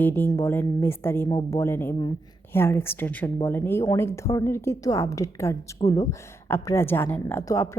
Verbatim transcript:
Shading বলেন, মেস্তা remove বলেন, হেয়ার এক্সটেনশন বলেন, এই অনেক ধরনের কিন্তু আপডেট কাজগুলো আপনারা জানেন না। তো আপনারা